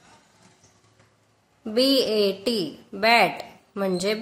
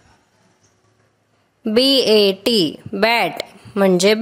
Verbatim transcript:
B A T bat म्हणजे